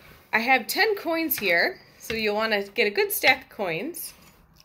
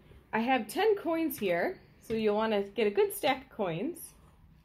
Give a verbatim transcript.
I have ten coins here, so you'll want to get a good stack of coins.